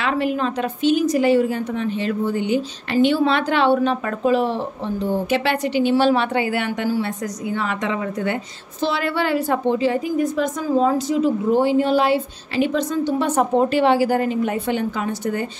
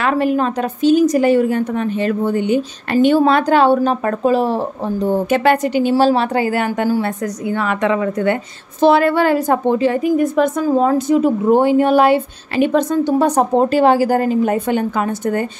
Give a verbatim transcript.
ಯಾರ ಮೇಲೂ ಆ ಥರ ಫೀಲಿಂಗ್ಸ್ ಇಲ್ಲ ಇವ್ರಿಗೆ ಅಂತ ನಾನು ಹೇಳ್ಬೋದು ಇಲ್ಲಿ. ಆ್ಯಂಡ್ ನೀವು ಮಾತ್ರ ಅವ್ರನ್ನ ಪಡ್ಕೊಳ್ಳೋ ಒಂದು ಕೆಪಾಸಿಟಿ ನಿಮ್ಮಲ್ಲಿ ಮಾತ್ರ ಇದೆ ಅಂತಲೂ ಮೆಸೇಜ್ ಇನ್ನೂ ಆ ಥರ ಬರ್ತಿದೆ. For ever I will support you. I think this person wants you to grow in your life. And ಈ ಪರ್ಸನ್ ತುಂಬ ಸಪೋರ್ಟಿವ್ ಆಗಿದ್ದಾರೆ ನಿಮ್ಮ ಲೈಫಲ್ಲಿ ಅಂತ ಕಾಣಿಸ್ತಿದೆ.